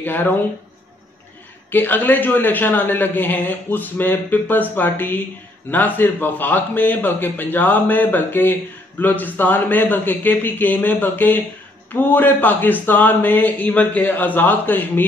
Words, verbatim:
कह रहा हूं कि अगले जो इलेक्शन आने लगे हैं उसमें पीपल्स पार्टी ना सिर्फ वफाक में बल्कि पंजाब में बल्कि बलोचिस्तान में बल्कि के पी के में बल्कि पूरे पाकिस्तान में इवन के आजाद कश्मीर